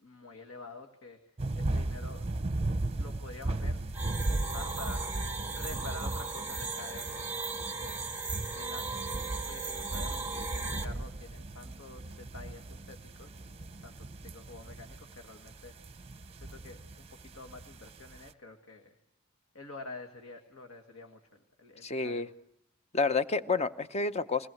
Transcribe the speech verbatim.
muy elevado que ese dinero lo podría más bien usar para reparar otras cosas de caer de la porque como sabemos que este carro tiene tantos detalles estéticos, tantos chicos juegos mecánicos, que realmente siento que un poquito más de inversión en él, creo que él lo agradecería, lo agradecería mucho el, el, el Sí, la verdad es que, bueno, es que hay otra cosa.